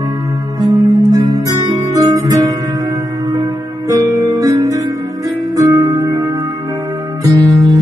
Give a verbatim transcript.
(no speech)